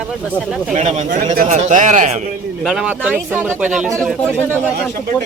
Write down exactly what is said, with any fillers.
madam तयार आहे madam आता